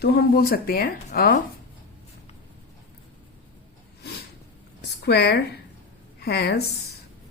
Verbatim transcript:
तो हम बोल सकते हैं अ स्क्वायर हैज